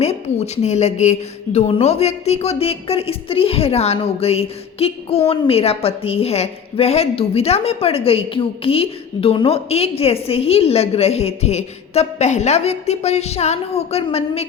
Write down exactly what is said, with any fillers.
में पूछने लगे। दोनों व्यक्ति को देखकर स्त्री हैरान हो गई कि कौन मेरा पति है। वह दुविधा में पड़ गई क्योंकि दोनों एक जैसे ही लग रहे थे। तब पहला व्यक्ति परेशान होकर मन में